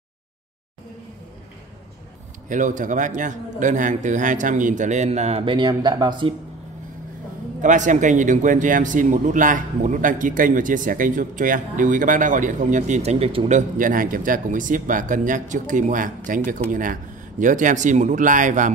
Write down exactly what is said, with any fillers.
Hello, chào các bác nhé. Đơn hàng từ hai trăm nghìn trở lên là bên em đã bao ship. Các bác xem kênh thì đừng quên cho em xin một nút like, một nút đăng ký kênh và chia sẻ kênh giúp cho em. Lưu ý các bác đã gọi điện không nhắn tin tránh việc trùng đơn, nhận hàng kiểm tra cùng với ship và cân nhắc trước khi mua hàng, tránh việc không nhận hàng. Nhớ cho em xin một nút like và